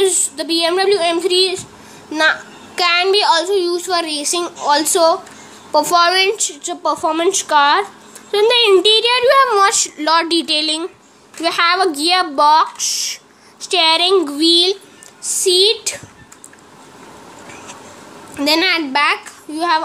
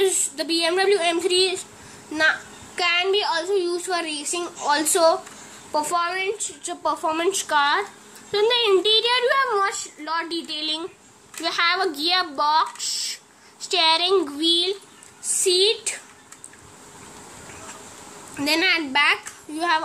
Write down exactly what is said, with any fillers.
The B M W M three can be also used for racing, also performance. It's a performance car. So in the interior you have much lot detailing. You have a gearbox, steering wheel, seat. Then at back you have